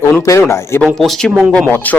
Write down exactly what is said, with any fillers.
অনুপ্রেরণায় এবং পশ্চিমবঙ্গ মৎস্য